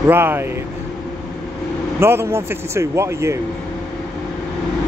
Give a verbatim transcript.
Right. Northern one fifty-two, what are you?